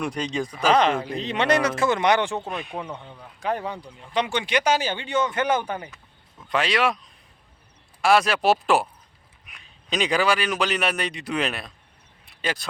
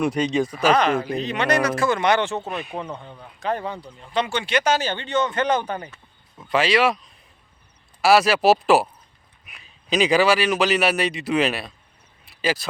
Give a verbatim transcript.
થઈ ગયો ઈ મને નથી ખબર મારો છોકરો કોનો હે કાઈ વાંધો નહીં તમે કોઈને કહેતા નહીં વિડિયો ફેલાવતા નહીં ભાઈઓ આ છે પોપટો એની ઘરવાળીનું બલિદાન નહીં દીધું એને એક